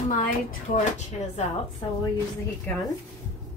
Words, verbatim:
My torch is out, so we'll use the heat gun.